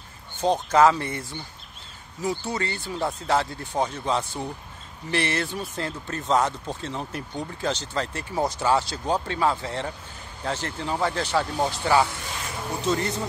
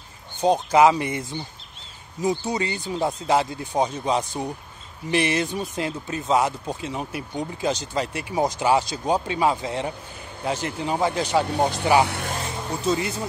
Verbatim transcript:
focar mesmo no turismo da cidade de Foz do Iguaçu, mesmo sendo privado, porque não tem público. A gente vai ter que mostrar, chegou a primavera e a gente não vai deixar de mostrar o turismo